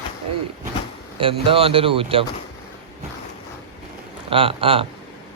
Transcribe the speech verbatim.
എന്താ അവൻ്റെ ഒരു ഊറ്റം? ആ ആ